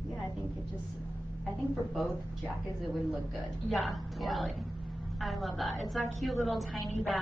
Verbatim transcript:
Yeah, I think it just, I think for both jackets it would look good. Yeah, totally. Yeah. I love that. It's that cute little tiny bag.